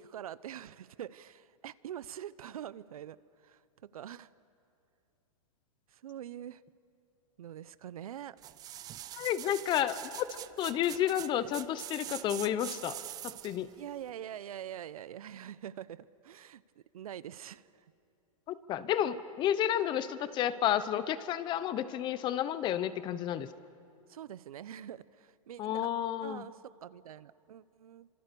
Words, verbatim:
くからって言われて「え今スーパー?」みたいなとかそういうのですかね。はい、なんかもうちょっとニュージーランドはちゃんとしてるかと思いました、勝手に。いやいやいやいやいやいやいやいやいやないです。そっか、でもニュージーランドの人たちはやっぱそのお客さん側も別にそんなもんだよねって感じなんですか？そうですね。みんな、あああ、そっかみたいな。うんうん。